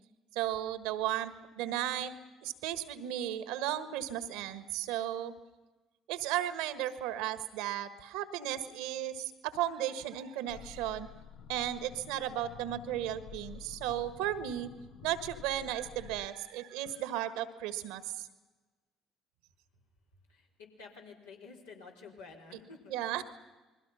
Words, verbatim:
So the warmth of the night stays with me along Christmas end. So it's a reminder for us that happiness is a foundation and connection, and it's not about the material things. So for me, Noche Buena is the best. It is the heart of Christmas. It definitely is the Noche Buena. Y- Yeah.